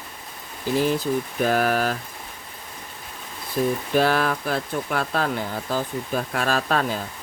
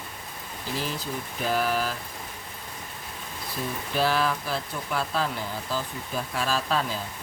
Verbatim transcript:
ini sudah sudah kecoklatan ya, atau sudah karatan ya.